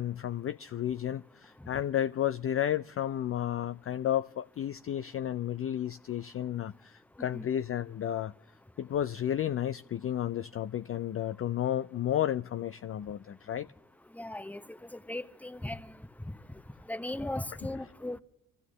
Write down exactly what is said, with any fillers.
and from which region, and it was derived from uh, kind of East Asian and Middle East Asian uh, countries, and uh, it was really nice speaking on this topic and uh, to know more information about that, right? Yeah, yes, it was a great thing, and the name was too good.